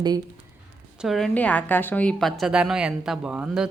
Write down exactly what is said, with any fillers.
చూడండి ఆకాశం ఈ పచ్చదనం ఎంత బాగుందో.